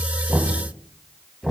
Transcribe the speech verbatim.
(no speech)